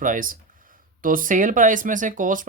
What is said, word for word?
Price. तो sale price में से कॉस्ट